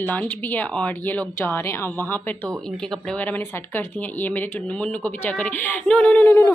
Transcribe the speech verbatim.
Lunch भी है और ये लोग जा रहे हैं वहाँ पे, तो इनके कपड़े वगैरह मैंने सेट कर दिए हैं। ये मेरे चुन्नू मुन्नू को भी चेक करें, no no no no no